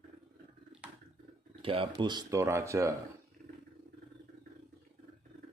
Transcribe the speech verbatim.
Gabus Toraja.